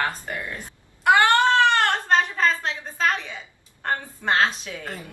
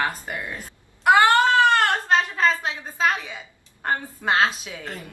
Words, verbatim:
Masters. Oh, smash your past Megan Thee Stallion. I'm smashing. I'm